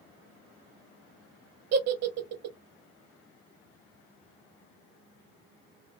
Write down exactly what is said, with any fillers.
(no speech)